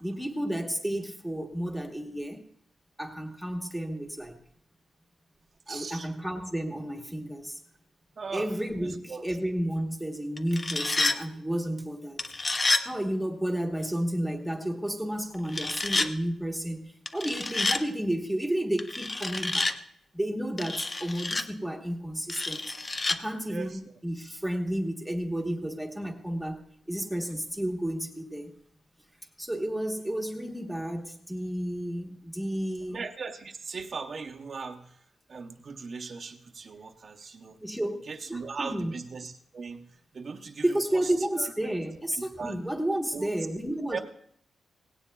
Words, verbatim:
The people that stayed for more than a year, I can count them with like I, I can count them on my fingers. Ah, Every this week, one. every month, there's a new person, and he wasn't bothered. How are you not bothered by something like that? Your customers come and they're seeing a new person. What do you think? How do you think they feel? Even if they keep coming back, they know that oh no, these people are inconsistent. I can't Yes. even be friendly with anybody because by the time I come back, is this person still going to be there? So it was it was really bad. The the Yeah, I feel like it's safer when you even have um, good relationship with your workers. You know, if you you're get to know how the exactly business is going. They'll be able to give you because we are the positive ones and there. negative Exactly. feedback. We're the ones there. We know what